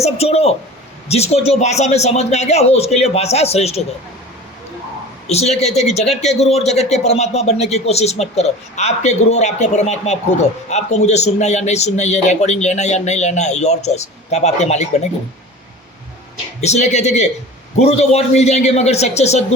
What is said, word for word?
सब छोड़ो, जिसको जो भाषा में समझ में आ गया वो उसके लिए भाषा श्रेष्ठ हो। इसलिए कहते हैं कि जगत के गुरु और जगत के परमात्मा बनने की कोशिश मत करो। आपके गुरु और आपके परमात्मा आप खुद हो। आपको मुझे सुनना या नहीं सुनना, ये रिकॉर्डिंग लेना या नहीं लेना है योर चॉइस। कब आपके मालिक बनेंगे। इसलिए कहते हैं कि गुरु तो बहुत मिल जाएंगे मगर सच्चे सदगुरु